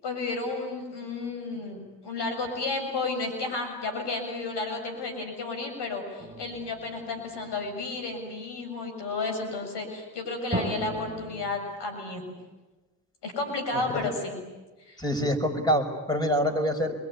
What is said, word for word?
pues vivir un, un, un largo tiempo y no es que, ajá, ya porque hayan vivido un largo tiempo se tienen que morir, pero el niño apenas está empezando a vivir, es mi hijo y todo eso, entonces yo creo que le daría la oportunidad a mi hijo. Es complicado, Ok, pero sí. sí, sí, es complicado. Pero mira, ahora te voy a hacer